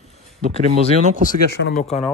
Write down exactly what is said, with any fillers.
Do cremosinho eu não consegui achar no meu canal.